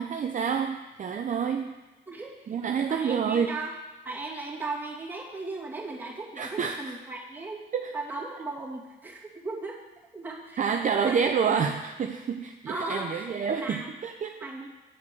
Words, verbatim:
Thấy thì sao? Trời đất ơi. Em đã thấy tốt rồi. Tại em là em cho ngay cái đét với chứ mà đấy mình giải thích để mình quạt với ta đóng mồm. Hả? Chờ đôi dép luôn à? Em giữ cho em.